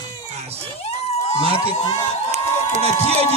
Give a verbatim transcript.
Maki kuna kuna